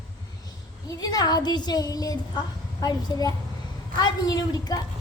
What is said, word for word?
ഇതിന് ആദ്യം ചെയ്യില്ല പഠിച്ചില്ല. അതിങ്ങനെ പിടിക്കുക,